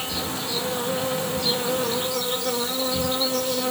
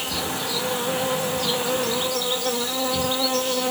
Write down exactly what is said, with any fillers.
(no speech)